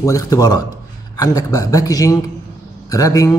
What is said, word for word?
والاختبارات. عندك بقى باكجينج، رابينج،